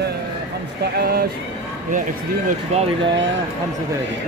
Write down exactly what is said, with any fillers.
خمسة عشر إلى عشرين والكبار إلى خمسة وثلاثين.